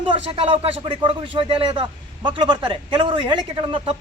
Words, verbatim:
ಒಂದು ವರ್ಷ ಕಾಲ ಅವಕಾಶ ಕೊಡಿ, ಕೊಡಗು ವಿಶ್ವವಿದ್ಯಾಲಯದ ಮಕ್ಕಳು ಬರ್ತಾರೆ. ಕೆಲವರು ಹೇಳಿಕೆಗಳನ್ನು ತಪ್ಪು